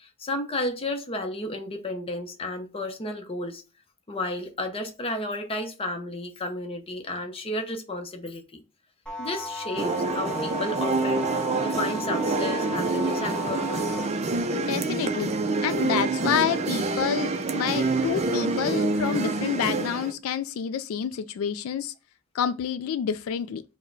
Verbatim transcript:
Some cultures value independence and personal goals, while others prioritize family, community, and shared responsibility. This shapes how people often define success, happiness, and purpose. Definitely. And that's why people, why two people from different backgrounds can see the same situations completely differently.